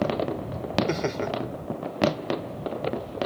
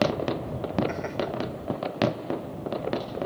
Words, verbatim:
(no speech)